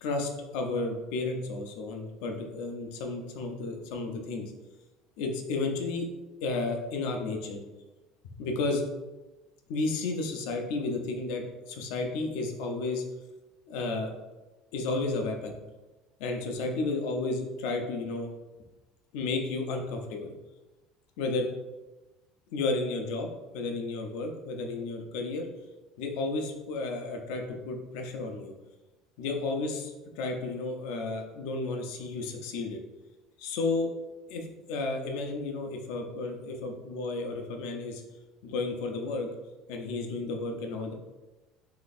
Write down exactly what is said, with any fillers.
trust our parents also on particular some some of the some of the things. It's eventually uh, in our nature, because we see the society with the thing that society is always uh, is always a weapon, and society will always try to you know make you uncomfortable, whether you are in your job, whether in your work, whether in your career. They always uh, try to put pressure on you. They always try to you know uh, don't want to see you succeeded. So if uh, imagine you know if a if a boy or if a man is going for the work and he is doing the work and all,